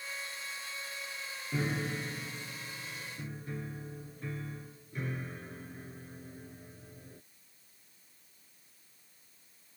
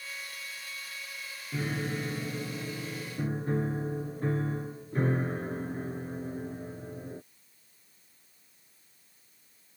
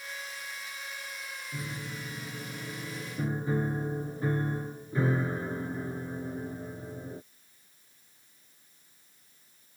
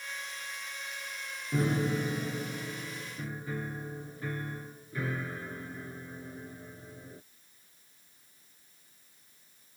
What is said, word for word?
(no speech)